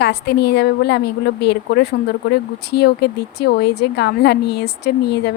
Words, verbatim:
কাস্তে নিয়ে যাবে বলে আমি এগুলো বের করে সুন্দর করে গুছিয়ে ওকে দিচ্ছি। ও এই যে গামলা নিয়ে এসছে, নিয়ে যাবে